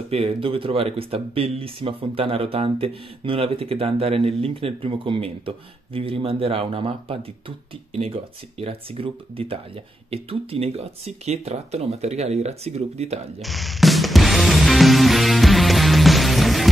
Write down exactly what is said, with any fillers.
sapere dove trovare questa bellissima fontana rotante, non avete che da andare nel link nel primo commento. Vi rimanderà una mappa di tutti i negozi Irazzi Group d'Italia e tutti i negozi che trattano materiali Irazzi Group d'Italia.